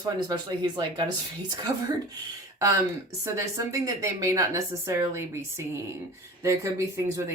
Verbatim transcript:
one especially, he's like got his face covered. Um, so there's something that they may not necessarily be seeing. There could be things where they